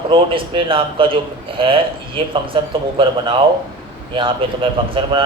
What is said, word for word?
pro display नाम का जो है ये फंक्शन तुम ऊपर बनाओ, यहाँ पे तुम्हें फंक्शन बना